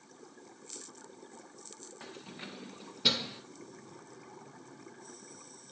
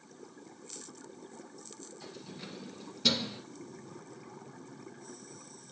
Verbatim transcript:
(no speech)